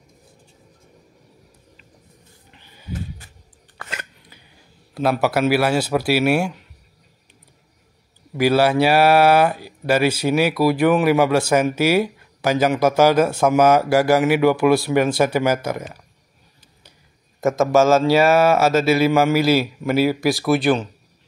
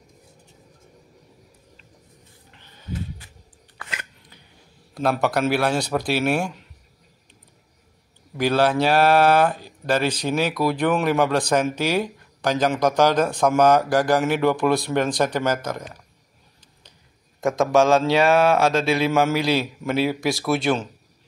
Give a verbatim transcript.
Penampakan bilahnya seperti ini. Bilahnya dari sini ke ujung lima belas sentimeter, panjang total sama gagang ini dua puluh sembilan sentimeter ya. Ketebalannya ada di lima mili, menipis ke ujung.